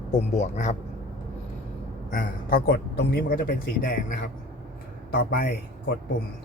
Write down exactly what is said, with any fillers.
ปุ่มบวกนะครับอ่าพอกดตรงนี้มันก็จะเป็นสีแดงนะครับต่อไปกดปุ่ม